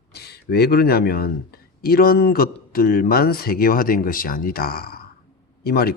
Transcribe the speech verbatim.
왜 그러냐면 이런 것들만 세계화된 것이 아니다 이 말이거든요.